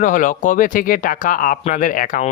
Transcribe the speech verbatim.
হলো কবে থেকে টাকা আপনাদের অ্যাকাউন্ট